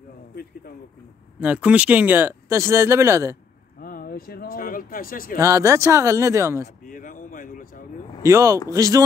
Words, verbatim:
O'tib ketaman bo'lib. Kumushkenga tashlaysizlar bo'ladi. Ha, o'sha yerdan chag'il tashlash kerak. Ha, da chag'il ne deyapmiz? Bu yerdan olmaydi ular chag'il. Yo'q, g'ijduvon